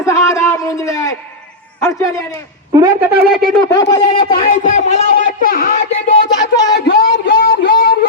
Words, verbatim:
सहा धावा मोजले ऑस्ट्रेलियाने. सुरेश कटावला चेंडू बॉल पाहायचा. मला वाटतं हा चेंडू जातोय घेऊन घेऊन घेऊन